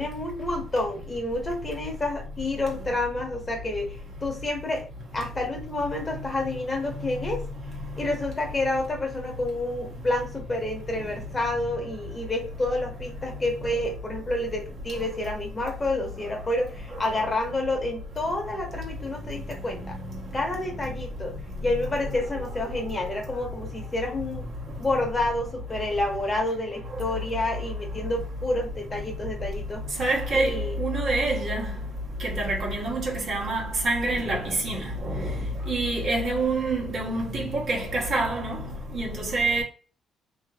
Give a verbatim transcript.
Un montón, y muchos tienen esas giros, tramas, o sea que tú siempre hasta el último momento estás adivinando quién es y resulta que era otra persona con un plan súper entreversado y, y ves todas las pistas que fue, por ejemplo, el detective, si era Miss Marple o si era Poirot, agarrándolo en toda la trama y tú no te diste cuenta, cada detallito, y a mí me parecía eso demasiado genial, era como, como si hicieras un bordado súper elaborado de la historia y metiendo puros detallitos, detallitos. ¿Sabes que hay y... uno de ellas que te recomiendo mucho que se llama Sangre en la piscina? Y es de un, de un tipo que es casado, ¿no? Y entonces